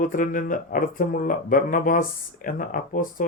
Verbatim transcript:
പുത്രൻ എന്ന് അർത്ഥമുള്ള ബർണബാസ് എന്ന അപ്പോസ്തലൻ